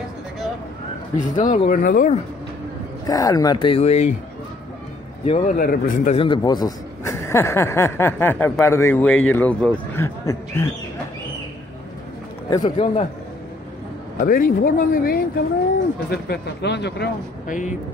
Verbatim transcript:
¿Visitando al gobernador? Cálmate, güey. Llevamos la representación de Pozos. Par de güeyes los dos. ¿Esto qué onda? A ver, infórmame bien, cabrón. Es el Pentatlón, yo creo. Ahí